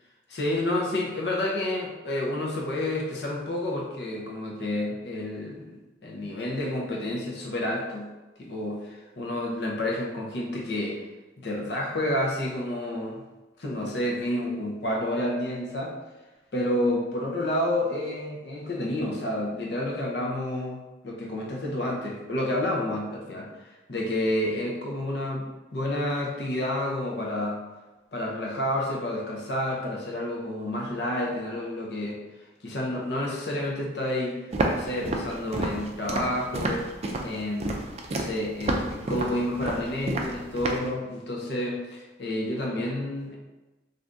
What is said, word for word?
Sí, no, sí, es verdad que eh, uno se puede estresar un poco porque como que el, el nivel de competencia es súper alto. Tipo, uno le empareja con gente que de verdad juega así como, no sé, tiene un cuatro horas al día quizás. Pero por otro lado, eh, es entretenido, o sea, literal lo que hablamos, lo que comentaste tú antes, lo que hablamos antes al final, de que es como una buena actividad como para para relajarse, para descansar, para hacer algo como más light, en algo en lo que quizás no, no necesariamente está ahí, no sé, pensando en trabajo, en, no sé, en cómo voy a mejorar en esto, en todo. Entonces, eh, yo también